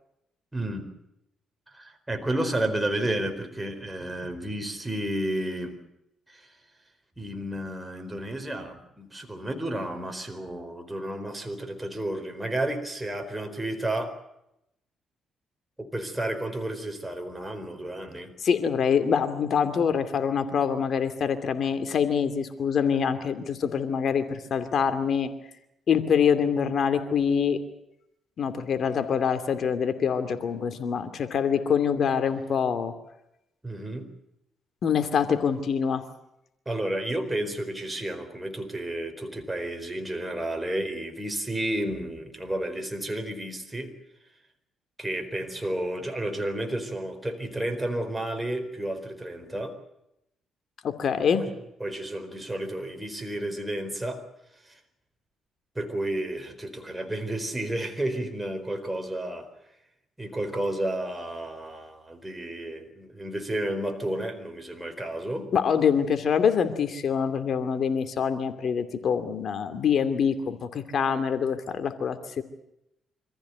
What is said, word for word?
Mh. Eh, quello sarebbe da vedere perché eh, visti in eh, Indonesia, secondo me durano al massimo, durano al massimo trenta giorni. Magari se apri un'attività o per stare, quanto vorresti stare? Un anno, due anni? Sì, dovrei, bah, intanto vorrei fare una prova, magari stare tre me- sei mesi, scusami, anche giusto per magari per saltarmi il periodo invernale qui, no, perché in realtà poi là è stagione delle piogge, comunque insomma, cercare di coniugare un po' Mhm. un'estate continua. Allora, io penso che ci siano, come tutti, tutti i paesi in generale, i visti, mh, vabbè, le estensioni di visti, che penso, già- allora, generalmente sono te- i trenta normali più altri trenta, Ok? poi, poi ci sono di solito i visti di residenza, per cui ti toccherebbe investire in qualcosa, in qualcosa di investire nel mattone, non mi sembra il caso. Ma oddio, mi piacerebbe tantissimo, eh, perché uno dei miei sogni è aprire tipo un B and B con poche camere dove fare la colazione.